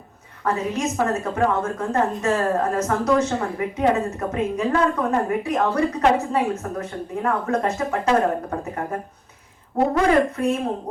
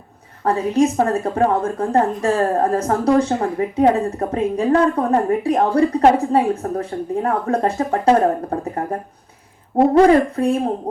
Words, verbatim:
அதை ரிலீஸ் பண்ணதுக்கப்புறம் அவருக்கு வந்து அந்த அந்த சந்தோஷம், அந்த வெற்றி அடைஞ்சதுக்கப்புறம் எங்கள் எல்லாருக்கும் வந்து அந்த வெற்றி அவருக்கு கிடைச்சது தான் எங்களுக்கு சந்தோஷம் இருந்தது. ஏன்னா அவ்வளோ கஷ்டப்பட்டவர் அந்த படத்துக்காக. ஒவ்வொரு ஃப்ரேமும்